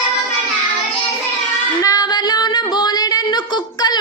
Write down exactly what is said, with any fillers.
నావలోన బోలెడన్ను కుక్కలు